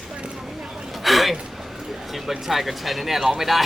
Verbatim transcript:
เฮ้ยทีมบัญชัยกับชัยแน่ๆร้องไม่ได้